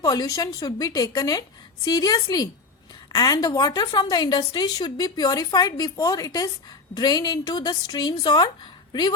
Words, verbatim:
pollution should be taken it seriously, and the water from the industries should be purified before it is drained into the streams or rivers.